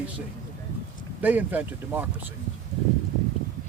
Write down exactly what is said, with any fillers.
B C. They invented democracy.